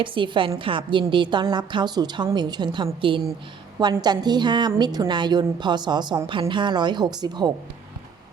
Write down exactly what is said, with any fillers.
เอฟ ซี แฟนคลับยินดีต้อนรับเข้าสู่ช่องหมิวชวนทำกินวันจันทร์ที่ห้ามิถุนายนพ.ศ. สองพันห้าร้อยหกสิบหก